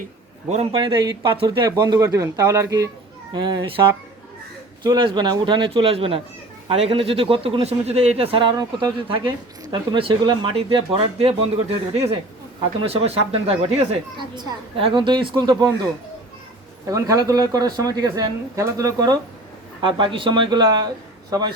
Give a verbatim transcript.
গরম পানিতে ইট পাথর দিয়ে বন্ধ করে দেবেন, তাহলে আর কি সাপ চলে আসবে না, উঠানে চলে আসবে না। আর এখানে যদি গর্ত কোনো সময় যদি এটা ছাড়া আরও কোথাও যদি থাকে তাহলে তোমরা সেগুলো মাটি দিয়ে ভরাট দিয়ে বন্ধ করে দিয়ে দেবে, ঠিক আছে? আর তোমরা সবাই সাবধানে থাকবে, ঠিক আছে? এখন তো স্কুল তো বন্ধ, এখন খেলাধুলা করার সময়, ঠিক আছে? খেলাধুলা করো, আর বাকি সময়গুলা সবাই